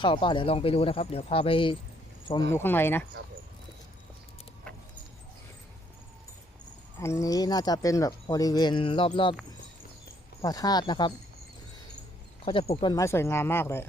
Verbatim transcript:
เข้าป่าเดี๋ยวลองไปดูนะครับเดี๋ยวพาไปชมดูข้างในนะอันนี้น่าจะเป็นแบบบริเวณรอบๆพระธาตุนะครับเขาจะปลูกต้นไม้สวยงามมากเลย